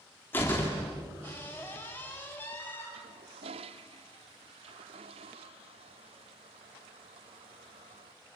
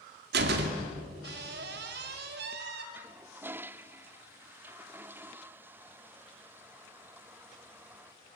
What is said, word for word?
(no speech)